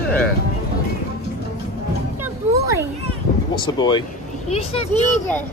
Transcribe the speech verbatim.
Yeah. A boy. What's a boy? You said Jesus.